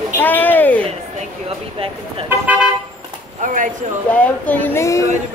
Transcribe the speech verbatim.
Hey! Yes, thank you. I'll be back in touch. All right, y'all. Everything you need.